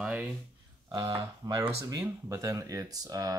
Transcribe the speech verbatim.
my uh, my roasted bean, but then it's uh,